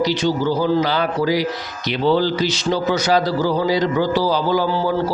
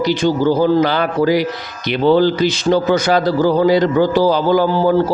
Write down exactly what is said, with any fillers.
কিছু গ্রহণ না করে কেবল কৃষ্ণ প্রসাদ গ্রহণের ব্রত অবলম্বন